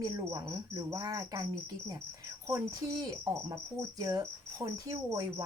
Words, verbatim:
เมียหลวงหรือว่าการมีกิ๊กเนี่ยคนที่ออกมาพูดเยอะคนที่โวยวาย